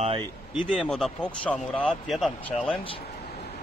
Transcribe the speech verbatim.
Idemo da pokušamo uraditi jedan challenge